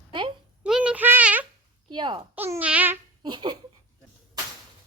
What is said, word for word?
นี่นะคะเกี่ยวเป็นไง